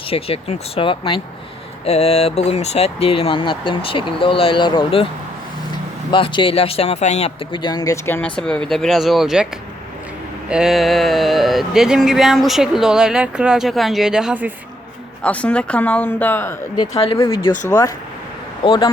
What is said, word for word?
çekecektim, kusura bakmayın. Ee, bugün müsait değilim, anlattığım şekilde olaylar oldu. Bahçe ilaçlama falan yaptık. Videonun geç gelme sebebi de biraz o olacak. Ee, dediğim gibi yani bu şekilde olaylar. Kralca Kanca'ya da hafif aslında kanalımda detaylı bir videosu var. Oradan